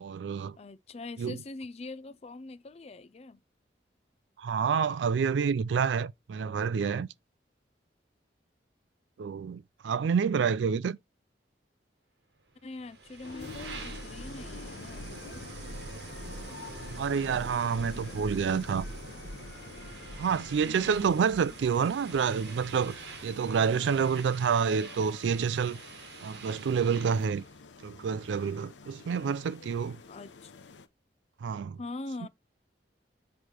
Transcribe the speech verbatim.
और अच्छा, S U S C सी G L का फॉर्म निकल गया है क्या? हाँ, अभी अभी निकला है, मैंने भर दिया है। तो आपने नहीं भरा है क्या अभी तक? नहीं, एक्चुअली मेरे पास डिग्री नहीं है ना अभी तक। अरे यार, हाँ मैं तो भूल गया था। हाँ, सी एच एस एल तो भर सकती हो ना, ग्रा, मतलब ये तो ग्रेजुएशन लेवल का था, ये तो C H S L plus two level का है, तो ट्वेल्थ लेवल का, उसमें भर सकती हो। अच्छा। हाँ। हाँ,